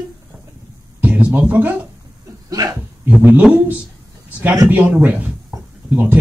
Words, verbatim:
tear this motherfucker up. If we lose, it's got to be on the ref. We're gonna